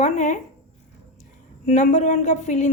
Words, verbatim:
one है, number one का fill in